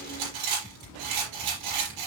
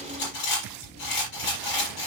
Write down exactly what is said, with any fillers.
(no speech)